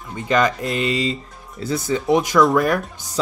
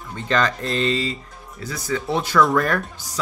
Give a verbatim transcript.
We got a, is this an ultra rare?